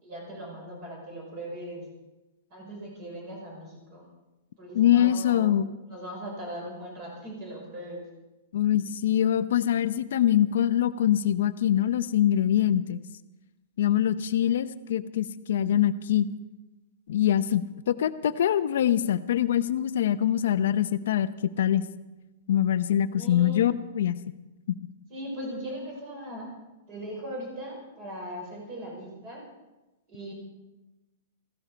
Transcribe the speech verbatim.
y ya te lo mando para que lo pruebes antes de que vengas a México, porque si no, Eso. nos vamos a tardar un buen rato en que lo pruebes. Uy, sí, o pues a ver si también con- lo consigo aquí, ¿no? Los ingredientes, digamos los chiles que, que, s- que hayan aquí y así. Toca, toca revisar, pero igual sí me gustaría como saber la receta, a ver qué tal es, como a ver si la cocino yo Sí, y así. sí, pues si quieres deja, te dejo ahorita para hacerte la lista y